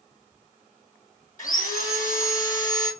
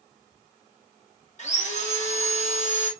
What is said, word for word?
(no speech)